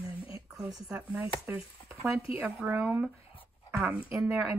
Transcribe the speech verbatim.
And then it closes up nice. There's plenty of room um, in there. I